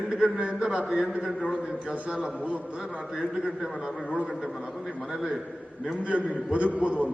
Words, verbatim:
ಎಂಟು ಗಂಟೆಯಿಂದ ರಾತ್ರಿ ಎಂಟು ಗಂಟೆಯೊಳಗೆ ನಿನ್ನ ಕೆಲಸ ಎಲ್ಲ ಮುಗಿದುತ್ತೆ. ರಾತ್ರಿ ಎಂಟು ಗಂಟೆ ಮೇಲೆ ಆದ್ರೂ ಏಳು ಗಂಟೆ ಮೇಲೆ ಆದ್ರೂ ನೀವು ಮನೇಲಿ ನೆಮ್ಮದಿಯಾಗಿ ನೀನು ಬದುಕ್ಬೋದು ಅಂತ